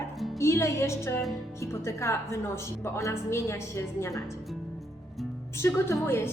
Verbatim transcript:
Ile jeszcze hipoteka wynosi, bo ona zmienia się z dnia na dzień. Przygotowuję